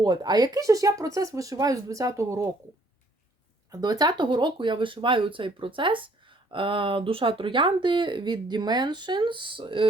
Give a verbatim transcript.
От. А який же ж я процес вишиваю з двадцятого року? З двадцятого року я вишиваю цей процес «Душа троянди» від Dimensions.